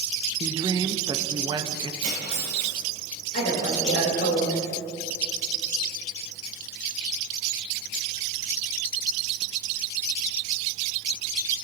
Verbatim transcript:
He dreamed that he went in. I just want to get out of cold.